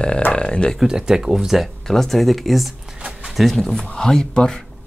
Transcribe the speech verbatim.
uh, in the acute attack of the cluster headache is treatment of hyper